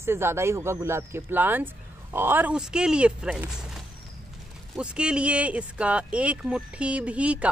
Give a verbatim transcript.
से ज्यादा ही होगा गुलाब के प्लांट्स। और उसके लिए फ्रेंड्स, उसके लिए इसका एक मुट्ठी भी